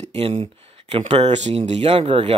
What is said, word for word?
in comparison to younger guys.